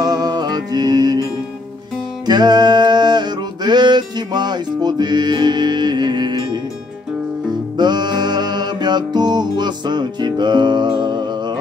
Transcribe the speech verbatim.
Quero de-te mais poder, dá-me a tua santidade.